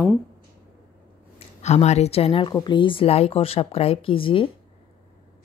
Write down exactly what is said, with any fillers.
हमारे चैनल को please like और सब्सक्राइब कीजिए।